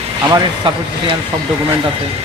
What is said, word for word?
আমার সাপোর্টিং সব ডকুমেন্ট আছে।